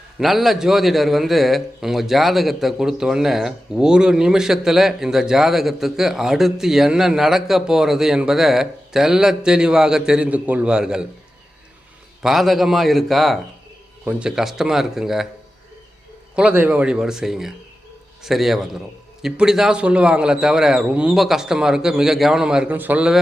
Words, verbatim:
நல்ல ஜோதிடர் வந்து உங்கள் ஜாதகத்தை கொடுத்தோன்னே ஒரு நிமிஷத்தில் இந்த ஜாதகத்துக்கு அடுத்து என்ன நடக்க போகிறது என்பதை தெள்ள தெளிவாக தெரிந்து கொள்வார்கள். பாதகமாக இருக்கா, கொஞ்சம் கஷ்டமாக இருக்குங்க, குலதெய்வ வழிபாடு செய்யுங்க, சரியாக வந்துடும். இப்படி தான் சொல்லுவாங்களே தவிர ரொம்ப கஷ்டமாக இருக்குது, மிக கவனமாக இருக்குன்னு சொல்லவே